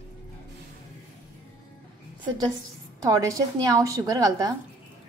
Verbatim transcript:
So just थोडेशेच न्ही हांव sugar घालता.